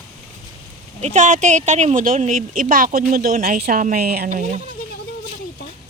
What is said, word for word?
Ito ate, itanim mo doon. Ibakod mo doon ay sa may ano yun. Hindi mo ba nakita?